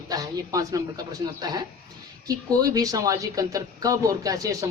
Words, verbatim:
है। ये पाँच नंबर का प्रश्न आता है कि कोई भी सामाजिक अंतर कब और कैसे